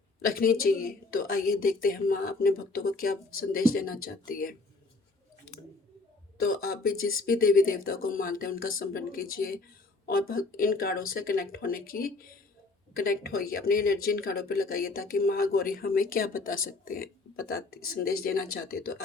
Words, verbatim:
रखनी चाहिए। तो आइए देखते हैं माँ अपने भक्तों को क्या संदेश देना चाहती है। तो आप भी जिस भी देवी देवता को मानते हैं उनका स्मरण कीजिए और इन कार्डों से कनेक्ट होने की कनेक्ट होइए, अपनी एनर्जी इन कार्डों पे लगाइए ताकि माँ गौरी हमें क्या बता सकते हैं, बताती संदेश देना चाहते हैं। तो